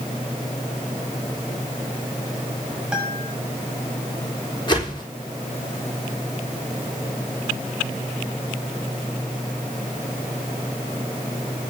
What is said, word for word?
(no speech)